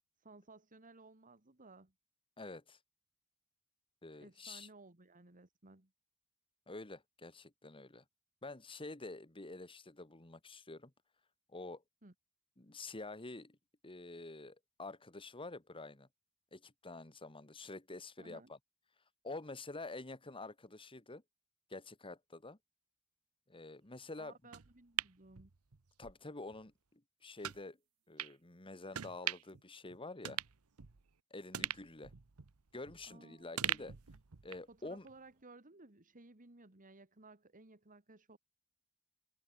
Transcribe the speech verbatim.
Sansasyonel olmazdı da Evet. Ee, efsane ş- oldu yani resmen. öyle. Gerçekten öyle. Ben şey de bir eleştiride bulunmak istiyorum. O Hı. siyahi e, arkadaşı var ya Brian'ın. Ekipten aynı zamanda sürekli espri Aha. yapan. O mesela en yakın arkadaşıydı. Gerçek hayatta da. Ee, mesela Aa ben onu bilmiyordum. tabii tabii onun şeyde e, mezende ağladığı bir şey var ya elinde gülle. Görmüşsündür Aa illaki de. Ee, o fotoğraf olarak gördüm de şeyi bilmiyordum yani yakın arka, en yakın arkadaş